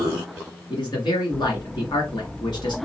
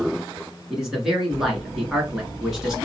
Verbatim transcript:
It is the very light of the arc lamp which does